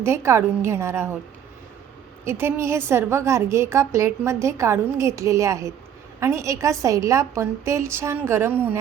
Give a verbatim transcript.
मध्ये काढून घेणार आहोत. इथे मी हे सर्व घारगे एका प्लेटमध्ये काढून घेतलेले आहेत आणि एका साईडला आपण तेल छान गरम होण्या